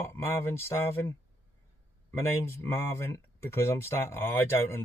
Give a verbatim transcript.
Marvin Starvin. My name's Marvin because I'm starting. Oh, I don't understand.